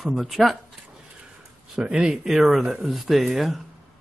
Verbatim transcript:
from the chat. So any error that is there